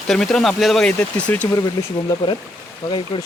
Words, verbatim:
तर मित्रांनो आपल्याला बघा इथे तिसरी चिंबोरी भेटली शुभमला परत. बघा इकडे